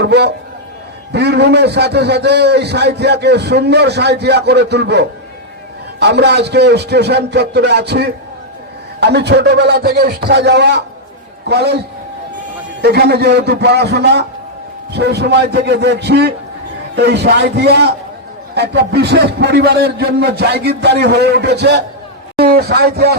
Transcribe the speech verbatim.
বীরভূমের সাথে সাথে এই সাঁইথিয়াকে সুন্দর সাঁইথিয়া করে তুলব। আমরা আজকে স্টেশন চত্বরে আছি। আমি ছোটবেলা থেকে ইচ্ছা যাওয়া কলেজ এখানে যেহেতু পড়াশোনা, সেই সময় থেকে দেখছি এই সাঁইথিয়া একটা বিশেষ পরিবারের জন্য জায়গিরদারি হয়ে উঠেছে। সাঁইথিয়া